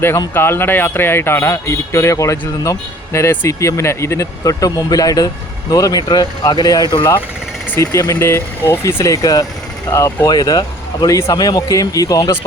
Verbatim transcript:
അദ്ദേഹം കാൽനട യാത്രയായിട്ടാണ് ഈ വിക്ടോറിയ കോളേജിൽ നിന്നും നേരെ സി പി എമ്മിന് ഇതിന് തൊട്ട് മുമ്പിലായിട്ട് നൂറ് മീറ്റർ അകലെയായിട്ടുള്ള സി പി എമ്മിൻ്റെ ഓഫീസിലേക്ക് പോയത്. അപ്പോൾ ഈ സമയമൊക്കെയും ഈ കോൺഗ്രസ്